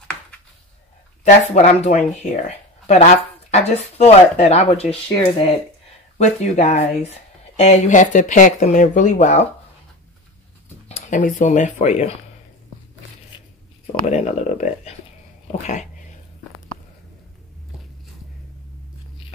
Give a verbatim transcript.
that's what I'm doing here. But I, I just thought that I would just share that with you guys. And you have to pack them in really well. Let me zoom in for you. Zoom it in a little bit. Okay.